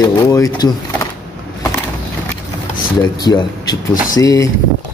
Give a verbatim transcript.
oito. Esse daqui, ó, tipo C.